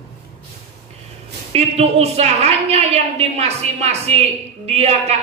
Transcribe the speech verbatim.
Itu usahanya yang di masing-masing dia